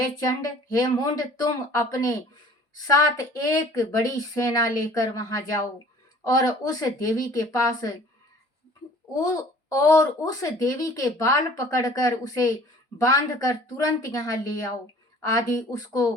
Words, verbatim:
हे चंड, हे मुंड, तुम अपने साथ एक बड़ी सेना लेकर वहां जाओ और उस देवी के पास और उस देवी के बाल पकड़कर उसे बांधकर तुरंत यहाँ ले आओ। आदि उसको